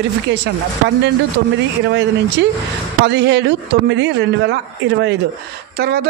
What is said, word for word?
verification పన్నెండు తొమ్మిది ఇరవై ఐదు నుంచి పదిహేడు తొమ్మిది రెండు వేల ఇరవై ఐదు తర్వాత